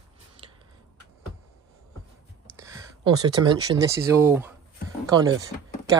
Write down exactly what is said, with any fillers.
Also to mention, this is all kind of